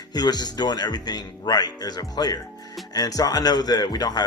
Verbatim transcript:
he was just doing everything right as a player. And so I know that we don't have